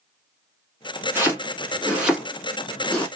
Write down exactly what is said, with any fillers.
(no speech)